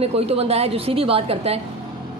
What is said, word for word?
में कोई तो बंदा है जो सीधी बात करता है